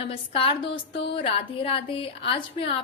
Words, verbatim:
नमस्कार दोस्तों, राधे राधे। आज मैं आप